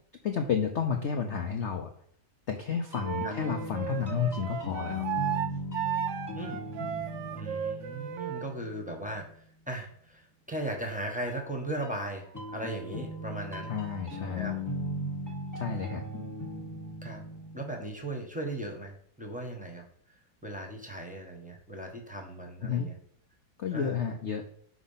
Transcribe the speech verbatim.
ไม่จำเป็นจะต้องมาแก้ปัญหาให้เราอะแต่แค่ฟังครัแค่บ รับฟังเท่านั้นเอาจริงๆก็พอแล้วอืมอืมก็คือแบบว่าอะแค่อยากจะหาใครสักคนเพื่อระบายอะไรอย่างงี้ประมาณนั้นใช่ไหมครับๆใช่เลยครับครับแล้วแบบนี้ช่วยช่วยได้เยอะไหมหรือว่ายังไงครับเวลาที่ใช้อะไรเงี้ยเวลาที่ทำมันอือฮึอะไรเงี้ยก็เยอะอาครับเยอะ